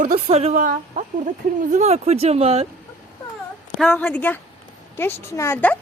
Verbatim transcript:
Orada sarı var. Bak burada kırmızı var kocaman. Tamam hadi gel. Geç tünelden.